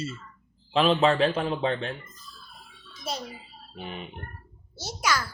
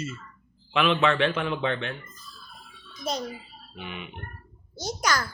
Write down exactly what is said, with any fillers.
Paano mag-barbell? Paano mag-barbell? Then. Mm. Ito.